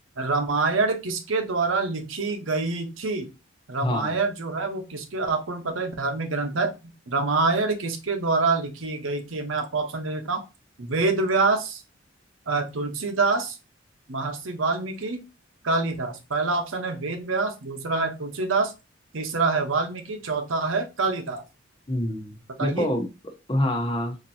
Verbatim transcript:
रामायण किसके द्वारा लिखी गई थी? हाँ। रामायण जो है वो किसके, आपको भी पता है धार्मिक ग्रंथ है। रामायण किसके द्वारा लिखी गई थी? मैं आपको ऑप्शन दे देता हूँ। वेद व्यास, तुलसीदास, महर्षि वाल्मीकि, कालिदास। पहला ऑप्शन है वेद व्यास, दूसरा है तुलसीदास, तीसरा है वाल्मीकि, चौथा है कालिदास। हम्म, बताइए। देखो, हाँ हाँ,